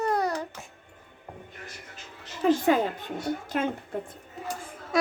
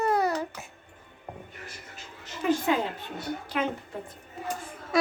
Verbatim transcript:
Hadi sen yap şimdi. Kendi pipetin.